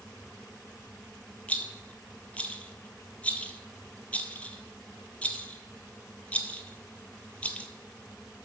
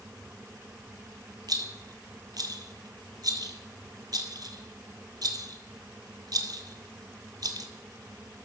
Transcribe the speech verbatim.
(no speech)